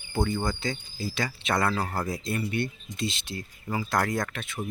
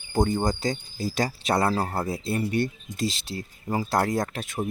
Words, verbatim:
পরিবর্তে এইটা চালানো হবে এমভি ডিশটি এবং তারই একটা ছবি।